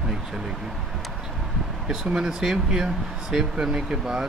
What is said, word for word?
नहीं चलेगी। इसको मैंने सेव किया। सेव करने के बाद